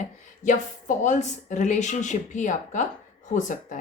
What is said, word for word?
या false relationship भी आपका हो सकता है।